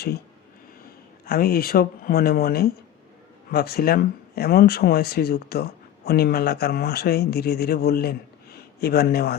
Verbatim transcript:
অবশ্যই। আমি এসব মনে মনে ভাবছিলাম। এমন সময় শ্রীযুক্ত ফণিমালাকার মহাশয় ধীরে ধীরে বললেন, এবার নেওয়া